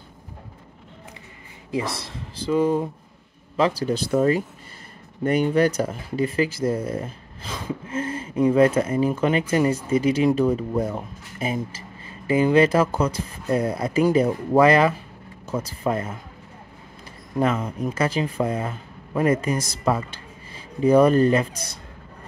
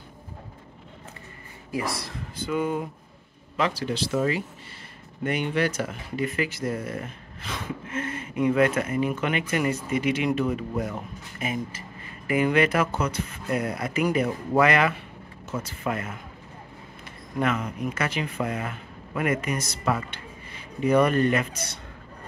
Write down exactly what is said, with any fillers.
Yes, so back to the story. The inverter, they fixed the inverter, and in connecting it they didn't do it well, and the inverter caught uh, I think the wire caught fire. Now in catching fire, when the thing sparked, they all left